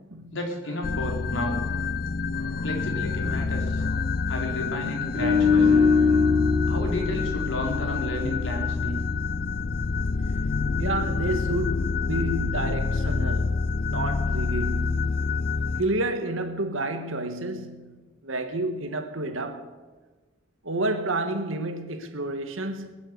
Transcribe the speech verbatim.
That's enough for now. Flexibility matters. I will refine it gradually. How detailed should long term learning plans be? Yeah, they should be directional, not rigid. Clear enough to guide choices, vague enough to adapt. Over planning limits explorations,